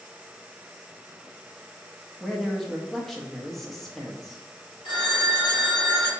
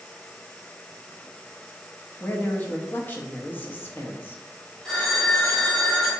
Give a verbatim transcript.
Where there is reflection, there is suspense.